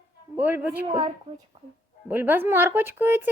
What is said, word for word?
Бульбочку. З морквочкою. Бульба з морквочкою.